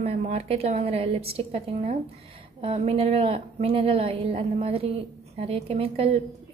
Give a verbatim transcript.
நம்ம மார்க்கெட்டில் வாங்குகிற லிப்ஸ்டிக் பார்த்திங்கன்னா மினரல் மினரல் ஆயில் அந்த மாதிரி நிறைய கெமிக்கல்